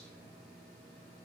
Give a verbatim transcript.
(no speech)